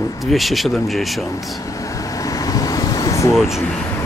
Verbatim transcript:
dwieście siedemdziesiąt w Łodzi.